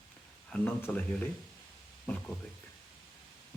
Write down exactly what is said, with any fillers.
ಹನ್ನೊಂದು ಸಲ ಹೇಳಿ ಮಲ್ಕೋಬೇಕು.